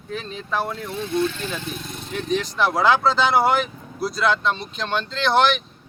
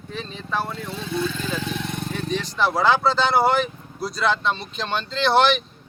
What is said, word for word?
એ નેતાઓની ઊંઘ ઉડતી નથી. એ દેશના વડાપ્રધાન હોય, ગુજરાતના મુખ્યમંત્રી હોય